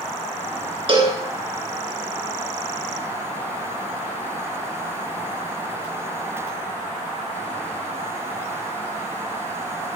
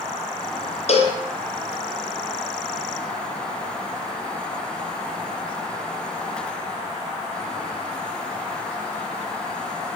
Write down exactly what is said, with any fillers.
(no speech)